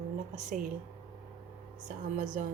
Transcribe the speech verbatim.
Naka-sale sa Amazon.